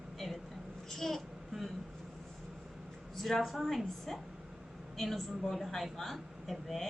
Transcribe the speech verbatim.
Evet. K. Hmm. Zürafa hangisi? En uzun boylu hayvan. Evet.